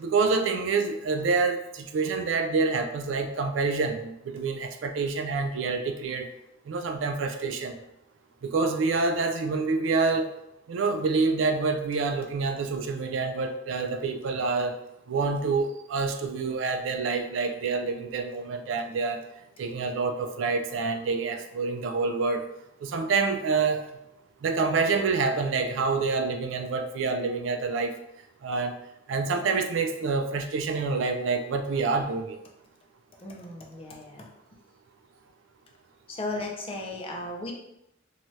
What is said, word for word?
because the thing is uh, their situation that there happens like comparison between expectation and reality create you know sometimes frustration, because we are that's even we, we are you know believe that what we are looking at the social media and what uh, the people are want to us to view at their life, like they are living their moment and they are taking a lot of flights and taking exploring the whole world. So sometimes uh, the comparison will happen, like how they are living and what we are living at the life, uh, and sometimes it makes the frustration in your life like what we are doing. Mm, yeah, yeah. So let's say uh, we